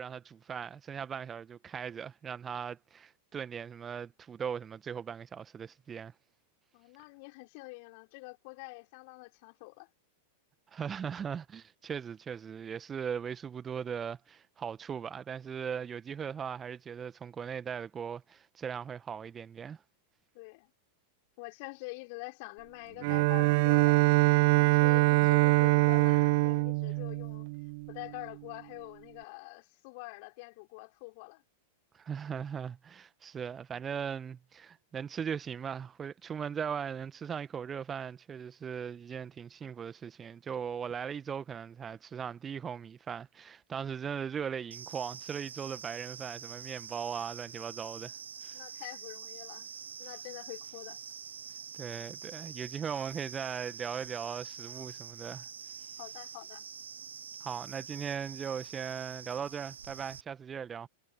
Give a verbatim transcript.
让它煮饭，剩下半个小时就开着，让它炖点什么土豆什么，最后半个小时的时间。哦，那你很幸运了，这个锅盖也相当的抢手了。确实确实也是为数不多的好处吧，但是有机会的话，还是觉得从国内带的锅质量会好一点点。对，我确实一直在想着卖一个带盖的锅，一直就用不带盖的锅，还有那个苏泊尔的电煮锅凑合了。是，反正能吃就行嘛。会出门在外能吃上一口热饭，确实是一件挺幸福的事情。就我来了一周，可能才吃上第一口米饭，当时真的热泪盈眶，吃了一周的白人饭，什么面包啊，乱七八糟的。那太不容易了，那真的会哭的。对对，有机会我们可以再聊一聊食物什么的。好的好的。好，那今天就先聊到这儿，拜拜，下次接着聊。